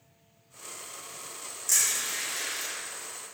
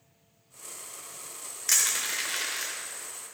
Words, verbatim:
(no speech)